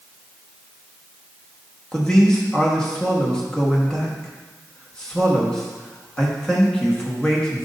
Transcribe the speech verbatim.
For these are the swallows going back. Swallows, I thank you for waiting